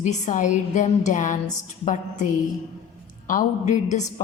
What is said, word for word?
beside them danced, but they outdid the